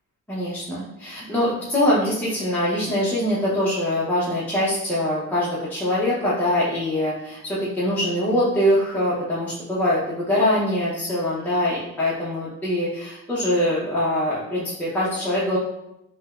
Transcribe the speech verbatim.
Конечно. Ну, в целом, действительно, личная жизнь- это тоже важная часть, э, каждого человека, да, и всё-таки нужен и отдых, э, потому что бывают и выгорания в целом, да, и поэтому ты тоже, а, в принципе, каждый человек до